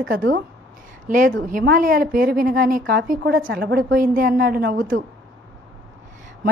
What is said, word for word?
కదూ? లేదు, హిమాలయాల పేరు వినగానే కాఫీ కూడా చల్లబడిపోయింది అన్నాడు నవ్వుతూ.